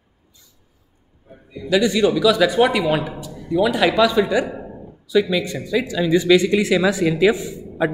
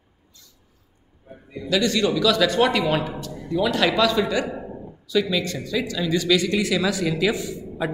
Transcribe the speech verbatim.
That is zero because that's what you want. You want a high pass filter, so it makes sense, right? I mean, this is basically same as N T F.